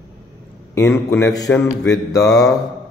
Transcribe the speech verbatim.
in connection with the